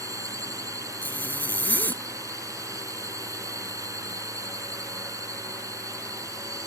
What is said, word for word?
(no speech)